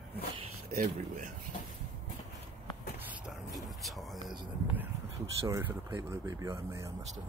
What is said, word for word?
It's everywhere. Stones in the tyres and everywhere. I feel sorry for the people who'll be behind me, I must admit.